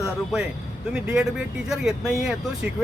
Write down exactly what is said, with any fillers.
हजार रुपये. तुम्ही D Ed B Ed teacher घेत नाहीये, तो शिकवे